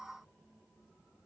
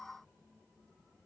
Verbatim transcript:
(no speech)